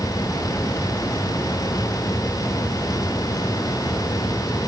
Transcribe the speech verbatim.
(no speech)